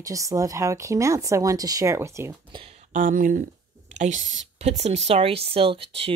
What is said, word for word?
just love how it came out, so I wanted to share it with you. Um, I put some Sari Silk to